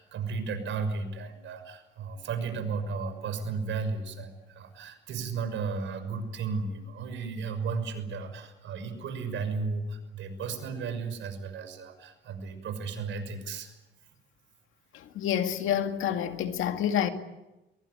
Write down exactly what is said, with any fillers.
complete a target and uh, uh, forget about our personal values. And uh, this is not a good thing. You know, Yeah, one should uh, uh, equally value their personal values as well as uh, uh, the professional ethics. Yes, you're correct. Exactly right.